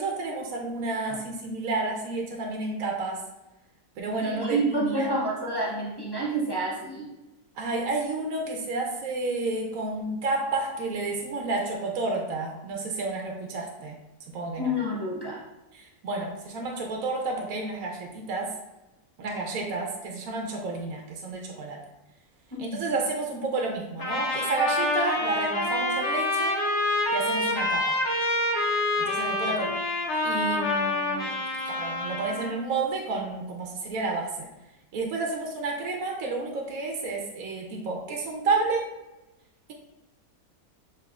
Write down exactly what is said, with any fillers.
Nosotros tenemos alguna así similar, así hecha también en capas. Pero bueno, no de Hay un postre piña. famoso de Argentina que sea así. Hay, hay uno que se hace con capas que le decimos la chocotorta. No sé si alguna vez lo escuchaste. Supongo que no. No, nunca. Bueno, se llama chocotorta porque hay unas galletitas, unas galletas que se llaman chocolinas, que son de chocolate. Entonces hacemos un poco lo mismo, ¿no? Esa galleta la rebozamos en leche y hacemos una capa. Entonces después lo ponemos. Y claro, lo pones en un molde con como si sería la base. Y después hacemos una crema que lo único que es es eh, tipo queso untable